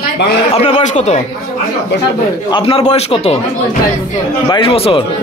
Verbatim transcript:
আপনার বয়স কত? আপনার বয়স কত? বাইশ বছর।